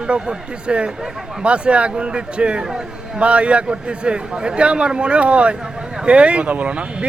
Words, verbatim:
করতেছে, বাসে আগুন দিচ্ছে বা ইয়া করতেছে, এটা আমার মনে হয় এই